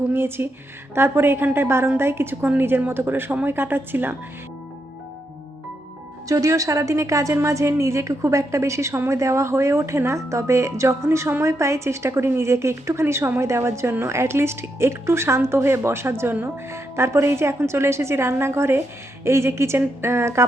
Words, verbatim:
ঘুমিয়েছি। তারপরে এখানটায় বারান্দায় কিছুক্ষণ নিজের মতো করে সময় কাটাচ্ছিলাম। যদিও সারাদিনে কাজের মাঝে নিজেকে খুব একটা বেশি সময় দেওয়া হয়ে ওঠে না, তবে যখনই সময় পাই চেষ্টা করি নিজেকে একটুখানি সময় দেওয়ার জন্য, অ্যাটলিস্ট একটু শান্ত হয়ে বসার জন্য। তারপরে এই যে এখন চলে এসেছি রান্নাঘরে। এই যে কিচেন